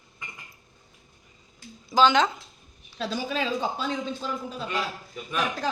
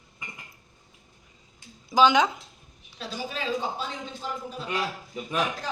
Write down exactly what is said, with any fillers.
బాగుందా? పెద్ద ముక్కనే కప్ప నిరూపించుకోవాలనుకుంటా.